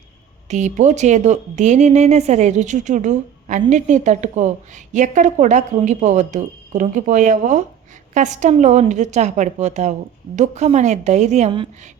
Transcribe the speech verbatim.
తీపో చేదో దేనినైనా సరే రుచి చూడు, అన్నిటినీ తట్టుకో, ఎక్కడ కూడా కృంగిపోవద్దు. కృంగిపోయావో కష్టంలో నిరుత్సాహపడిపోతావు. దుఃఖం అనే ధైర్యం